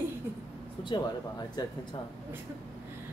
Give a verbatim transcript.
솔직히 말해봐. 아 진짜 괜찮아.